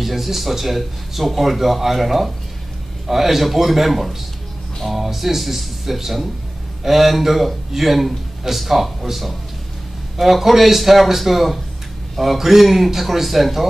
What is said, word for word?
agencies such as so-called uh, IRANA uh, as a board members uh, since its inception, and uh, U N S C A also. Uh, Korea established the uh, Green Technology Center